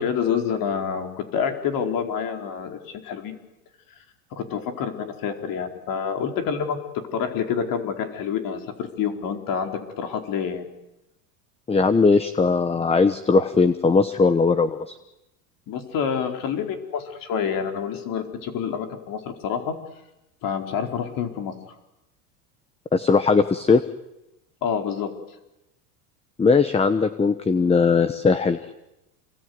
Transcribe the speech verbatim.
ايه ده زوز، انا كنت قاعد كده والله معايا قرشين حلوين. فكنت بفكر ان انا اسافر يعني، فقلت اكلمك تقترح لي كده كام مكان حلوين اسافر فيهم لو انت عندك اقتراحات ليا يعني. يا عم قشطة. عايز تروح فين، في مصر ولا برا مصر؟ بص، آه، خليني في مصر شويه يعني، انا لسه ما لفتش كل الاماكن في مصر بصراحه. فمش عارف اروح فين في مصر. عايز تروح حاجة في الصيف؟ اه بالظبط. ماشي، عندك ممكن آه، الساحل.